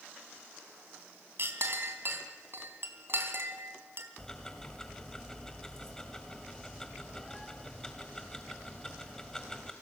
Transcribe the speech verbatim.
(no speech)